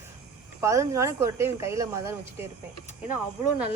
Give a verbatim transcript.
பதினஞ்சு நாளைக்கு ஒரு டைம் கையில் மதன் வச்சுட்டே இருப்பேன். ஏன்னா அவ்வளோ நல்ல